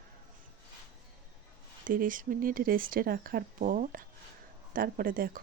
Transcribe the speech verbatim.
তিরিশ মিনিট রেস্টে রাখার পর তারপরে দেখো